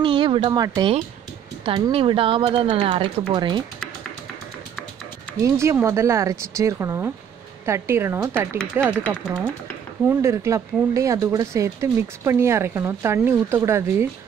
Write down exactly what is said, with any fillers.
தண்ணியே விட மாட்டேன், தண்ணி விடாமல் தான் நான் அரைக்க போகிறேன். இஞ்சியை முதல்ல அரைச்சிட்டே இருக்கணும், தட்டிடணும். தட்டிக்கிட்டு அதுக்கப்புறம் பூண்டு இருக்குல்ல, பூண்டையும் அது கூட சேர்த்து மிக்ஸ் பண்ணி அரைக்கணும். தண்ணி ஊற்றக்கூடாது.